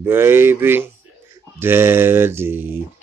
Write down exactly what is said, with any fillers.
Baby daddy.